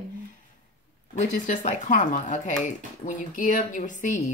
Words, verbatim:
which is just like karma, okay? When you give, you receive.